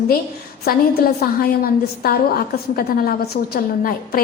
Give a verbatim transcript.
సన్నిహితుల సహాయం అందిస్తారు. ఆకస్మిక ధన లాభ సూచనలు ఉన్నాయి.